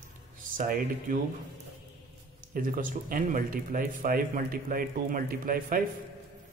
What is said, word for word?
side cube is equals to n multiply five multiply two multiply five.